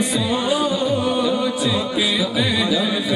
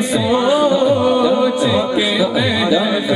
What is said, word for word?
सोच के मेरा